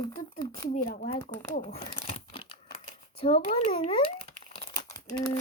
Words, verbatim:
뚜뚜 티비라고 할 거고, 저번에는 음